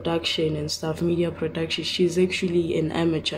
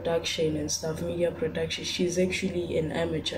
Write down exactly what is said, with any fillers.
production and stuff, media production. She's actually an amateur.